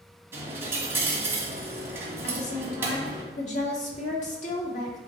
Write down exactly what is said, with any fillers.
At the same time, the jealous spirit still vexed